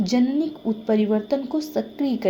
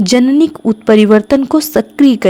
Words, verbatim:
जननिक उत्परिवर्तन को सक्रिय